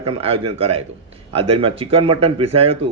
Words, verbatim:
કાર્યક્રમ આયોજન કરાયું હતું. આ દરમિયાન ચિકન મટન પીરસાયું હતું.